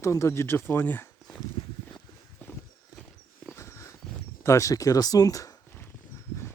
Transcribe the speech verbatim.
Там до діджафоні. Далі Керасунд.